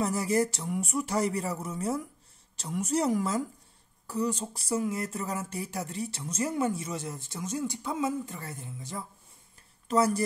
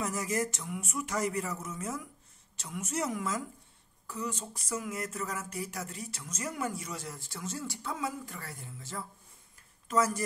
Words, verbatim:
만약에 정수 타입이라고 그러면 정수형만 그 속성에 들어가는 데이터들이 정수형만 이루어져야 돼. 정수형 집합만 들어가야 되는 거죠. 또한 이제